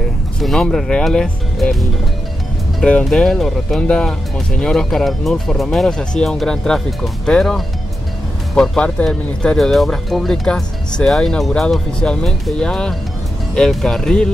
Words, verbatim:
Su nombre real es el redondel o rotonda Monseñor Óscar Arnulfo Romero. Se hacía un gran tráfico, pero por parte del Ministerio de Obras Públicas se ha inaugurado oficialmente ya el carril